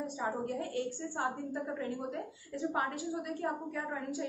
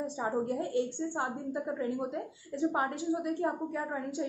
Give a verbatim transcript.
Start हो गया है। एक से सात दिन तक का ट्रेनिंग होते हैं। इसमें पार्टीशन होते हैं कि आपको क्या ट्रेनिंग चाहिए।